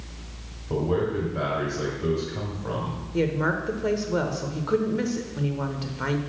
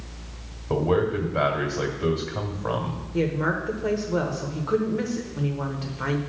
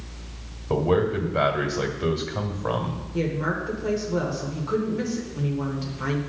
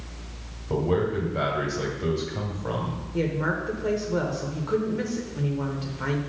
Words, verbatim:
But where could batteries like those come from? He had marked the place well so he couldn't miss it when he wanted to find